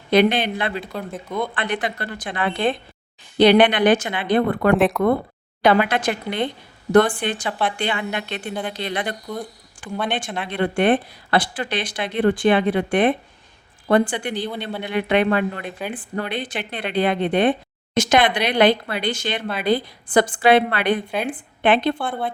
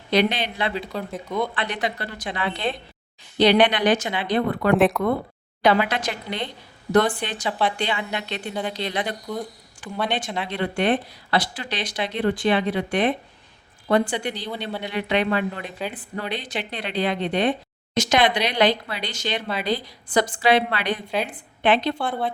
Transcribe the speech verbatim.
ಎಣ್ಣೆ ಎಲ್ಲ ಬಿಟ್ಕೊಳ್ಬೇಕು. ಅಲ್ಲಿ ತನಕ ಚೆನ್ನಾಗಿ ಎಣ್ಣೆನಲ್ಲೇ ಚೆನ್ನಾಗಿ ಹುರ್ಕೊಳ್ಬೇಕು. ಟೊಮೆಟೊ ಚಟ್ನಿ ದೋಸೆ, ಚಪಾತಿ, ಅನ್ನಕ್ಕೆ ತಿನ್ನೋದಕ್ಕೆ ಎಲ್ಲದಕ್ಕೂ ತುಂಬಾ ಚೆನ್ನಾಗಿರುತ್ತೆ. ಅಷ್ಟು ಟೇಸ್ಟಾಗಿ ರುಚಿಯಾಗಿರುತ್ತೆ. ಒಂದು ಸತಿ ನೀವು ನಿಮ್ಮ ಮನೇಲಿ ಟ್ರೈ ಮಾಡಿ ನೋಡಿ ಫ್ರೆಂಡ್ಸ್. ನೋಡಿ ಚಟ್ನಿ ರೆಡಿಯಾಗಿದೆ. ಇಷ್ಟ ಆದರೆ ಲೈಕ್ ಮಾಡಿ, ಶೇರ್ ಮಾಡಿ, ಸಬ್ಸ್ಕ್ರೈಬ್ ಮಾಡಿ friends. Thank you for watching.